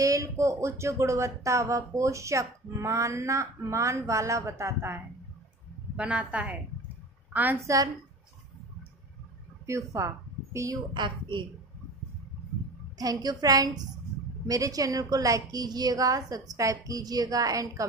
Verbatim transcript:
तेल को उच्च गुणवत्ता व पोषक मानना मान वाला बताता है बनाता है। Answer PUFA, P U F A. Thank you friends, मेरे चैनल को लाइक कीजिएगा, सब्सक्राइब कीजिएगा एंड